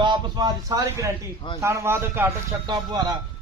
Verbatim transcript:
ਵਾਪਸ ਮਾਰ ਸਾਰੀ ਗਾਰੰਟੀ ਧੰਨਵਾਦ ਘੱਟ ਛੱਕਾ ਬੁਹਾਰਾ